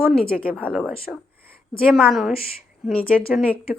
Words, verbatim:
নিজেকে ভালোবাসো। যে মানুষ নিজের জন্য একটু